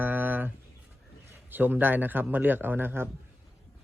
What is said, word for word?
ชมได้นะครับมาเลือกเอานะครับ